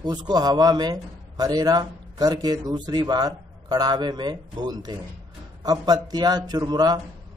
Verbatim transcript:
उसको हवा में फरेरा करके दूसरी बार कड़ावे में भूनते हैं। अब पत्तियां चुरमुरा